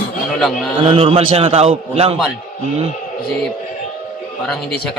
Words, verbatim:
ano lang na... Ano, normal siya na tao lang? Normal. Mm. Kasi parang hindi siya